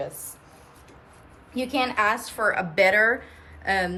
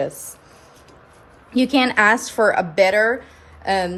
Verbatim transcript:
You can ask for a better um,